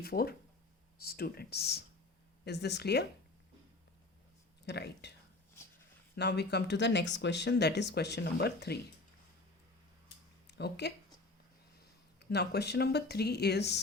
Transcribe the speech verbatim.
four students. Is this clear? Right. Now we come to the next question, that is question number three. Okay. Now question number three is